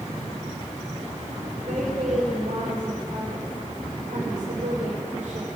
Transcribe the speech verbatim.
Great Baleen Waters of Harvard have a civilian mission.